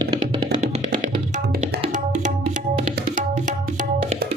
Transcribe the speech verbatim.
(no speech)